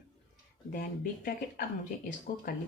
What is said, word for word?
Then big bracket. अब मुझे इसको कर्ली